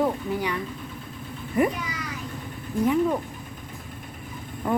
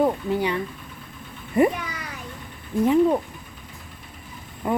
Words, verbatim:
ลูกไม่ยังเฮ้ยยังลูก